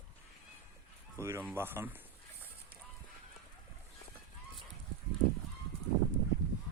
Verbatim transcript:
Buyurun bakın.